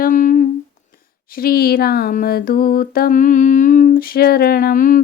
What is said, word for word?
श्रीरामदूतं शरणं